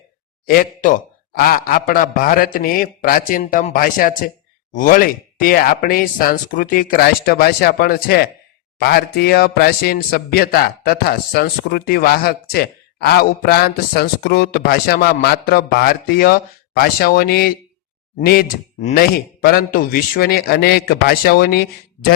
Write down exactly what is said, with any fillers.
એક તો આ આપણા ભારતની પ્રાચીનતમ ભાષા છે, વળી તે આપણી સાંસ્કૃતિક રાષ્ટ્રભાષા પણ છે. ભારતીય પ્રાચીન સભ્યતા તથા સંસ્કૃતિ વાહક છે. આ ઉપરાંત સંસ્કૃત ભાષામાં માત્ર ભારતીય ભાષાઓની જ નહીં પરંતુ વિશ્વની અનેક ભાષાઓની